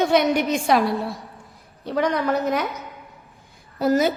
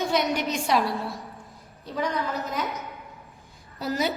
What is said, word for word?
Front പീസാണല്ലോ. ഇവിടെ നമ്മളിങ്ങനെ ഒന്ന്